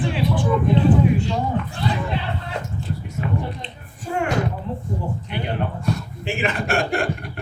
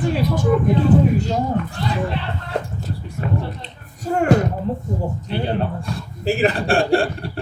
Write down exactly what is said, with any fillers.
모두들 이런 술을 안 먹고 막 얘기를 안 한다.